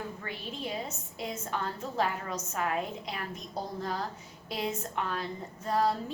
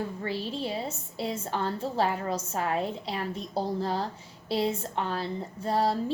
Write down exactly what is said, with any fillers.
The radius is on the lateral side and the ulna is on the